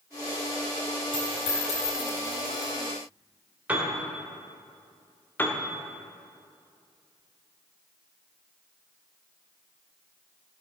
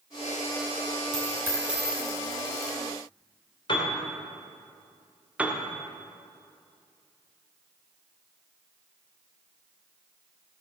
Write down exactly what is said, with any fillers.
(no speech)